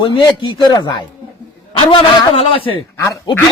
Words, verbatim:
ওই মেয়ে কি করে যায় আর ও আমাকে তো ভালোবাসে আর